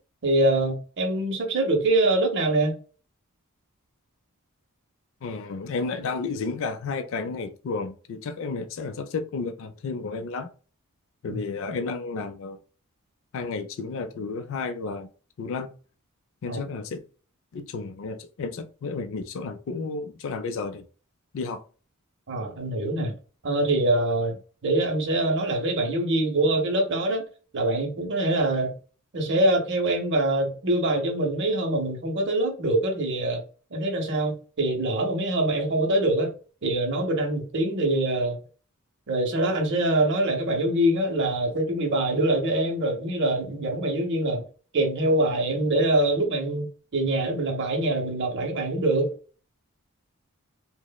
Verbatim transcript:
Thì ờ, em sắp xếp được cái ờ, lớp nào nè? Ừ, em lại đang bị dính cả hai cái ngày thường thì chắc em lại sẽ phải sắp xếp công việc làm thêm của em lắm, bởi vì à, em đang làm à, hai ngày chính là thứ hai và thứ năm, nên chắc là sẽ bị trùng, nên là em sẽ sẽ phải nghỉ chỗ làm cũ, chỗ làm bây giờ để đi học. Ờ, anh hiểu nè. Ờ, thì ờ, để anh sẽ nói lại với bạn giáo viên của cái lớp đó đó, là bạn cũng có thể là sẽ theo em và đưa bài cho mình mấy hôm mà mình không có tới lớp được á, thì ờ, em thấy ra sao? Thì lỡ mà mấy hôm mà em không có tới được á, thì ờ, nói bên anh một tiếng, thì ờ, rồi sau đó anh sẽ ờ, nói lại các bạn giáo viên á là sẽ chuẩn bị bài đưa lại cho em, rồi cũng như là dẫn các bạn giáo viên là kèm theo bài em, để ờ, lúc mà em về nhà mình làm bài ở nhà rồi mình đọc lại các bạn cũng được.